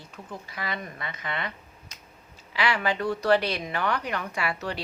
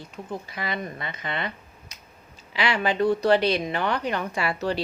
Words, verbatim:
ทุกๆท่านนะคะอ่ะมาดูตัวเด่นเนาะพี่น้องจ๋าตัวเด่น